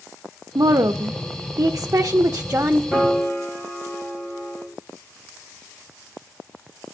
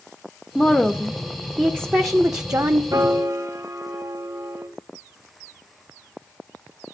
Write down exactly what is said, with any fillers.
Moreover, the expression which John